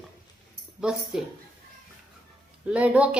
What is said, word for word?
बसते लय डोक्यात